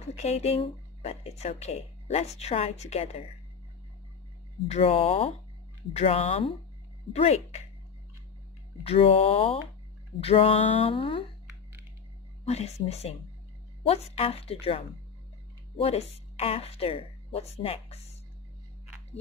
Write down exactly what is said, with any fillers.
complicating, but it's okay. Let's try together. Draw, drum, brick. Draw, drum. What is missing? What's after drum? What is after? What's next?